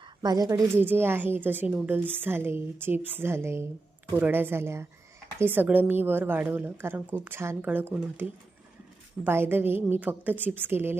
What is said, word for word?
माझ्याकडे जे जे आहे, जसे नूडल्स झाले, चिप्स झाले, कोरड्या झाल्या, हे सगळं मी वर वाढवलं कारण खूप छान कडक ऊन होती. बाय द वे मी फक्त चिप्स केलेले